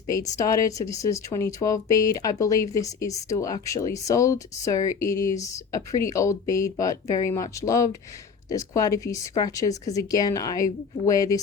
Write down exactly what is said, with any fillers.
bead started. So this is twenty twelve bead. I believe this is still actually sold, so it is a pretty old bead but very much loved. There's quite a few scratches because again I wear this